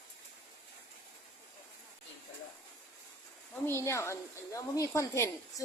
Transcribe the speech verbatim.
อิ่มกันแล้วบ่มีแนวอันอันแล้วบ่มีคอนเทนต์